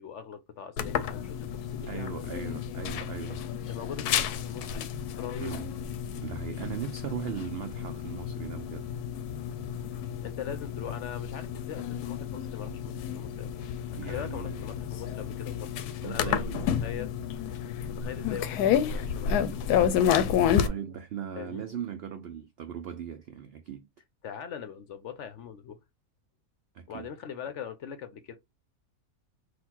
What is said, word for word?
واغلب قطع السينما ايوه ايوه ايوه ايوه موجود المصري اسرائيل. ده حقيقي انا نفسي اروح المتحف المصري ده بجد. انت لازم تروح. انا مش عارف ازاي اساسا واحد مصري ما راحش المصري. خلي بالك انا رحت المتحف المصري قبل كده برضه. انا دايما متخيل متخيل ازاي. Okay. Oh, that was a mark one. طيب احنا لازم نجرب التجربة ديت يعني اكيد. تعالى نبقى نظبطها يا عم ونروح. وبعدين اكيد خلي بالك انا قلت لك قبل كده